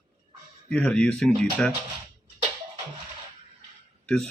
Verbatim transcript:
ਇਹ ਹਰਜੀਤ ਸਿੰਘ ਜੀਤਾ।